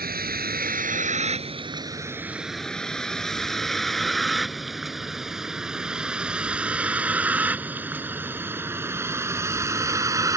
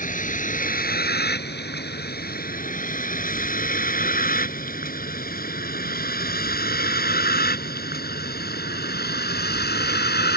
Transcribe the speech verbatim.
(no speech)